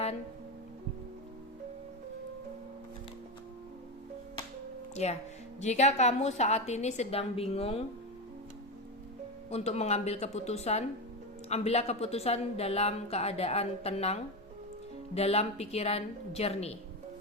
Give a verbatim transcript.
Ya, jika kamu saat ini sedang bingung untuk mengambil keputusan, ambillah keputusan dalam keadaan tenang, dalam pikiran jernih.